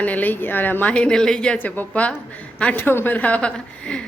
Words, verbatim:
ને લઈ ગયા માહીને લઈ ગયા છે પપ્પા આંટો મરાવા.